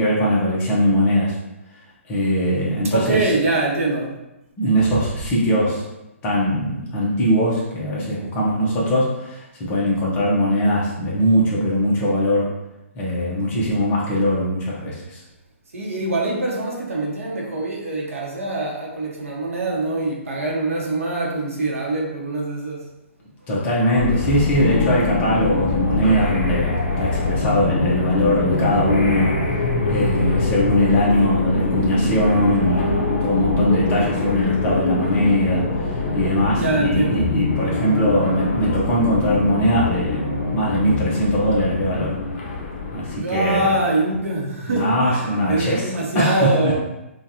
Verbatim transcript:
que ver con la colección de monedas. Eh, entonces, okay, ya entiendo. En esos sitios tan antiguos que a veces buscamos nosotros, se pueden encontrar monedas de mucho, pero mucho valor, eh, muchísimo más que el oro muchas veces. Sí, igual hay personas que también tienen de hobby dedicarse a, a coleccionar monedas, ¿no? Y pagan una suma considerable por unas de esas. Totalmente, sí, sí, de hecho hay catálogos de monedas donde está expresado el, el valor de cada uno eh, según el año de acuñación, todo un montón de detalles sobre el estado de la moneda y demás. Y, y, y por ejemplo, me, me tocó encontrar monedas de más de mil trescientos dólares de valor. Así que. ¡Ay! Ah, es una belleza. Es demasiado.